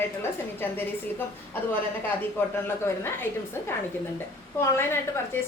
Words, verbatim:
ആയിട്ടുള്ള സെമി ചന്ദേരി സിൽക്കും അതുപോലെ തന്നെ ഖാദി കോട്ടണിലൊക്കെ വരുന്ന ഐറ്റംസും കാണിക്കുന്നുണ്ട്. അപ്പോൾ ഓൺലൈനായിട്ട് പർച്ചേസ്